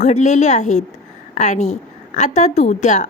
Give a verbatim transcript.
घडलेले आहेत आणि आता तू त्या